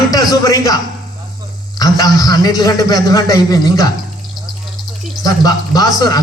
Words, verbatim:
ఇంకా సూపర్, ఇంకా అంత అన్నిటికంటే పెద్ద పంట అయిపోయింది. ఇంకా భాస్వర్